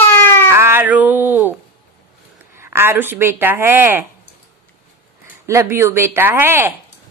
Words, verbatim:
आरू, आरुष बेटा है, love you बेटा है।